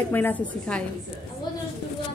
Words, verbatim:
एक महीना से सिखाए।